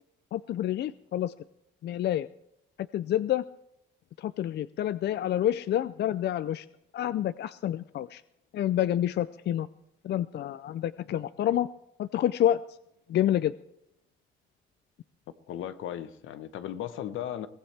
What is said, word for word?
حطه في الرغيف خلاص كده. مقلايه حته زبده، بتحط الرغيف ثلاث دقايق على الوش ده، ثلاث دقايق على الوش ده، عندك احسن رغيف حواوشي. اعمل بقى جنبيه شويه طحينه كده، انت عندك اكله محترمه ما بتاخدش وقت، جميله جدا. طب والله كويس يعني. طب البصل ده انا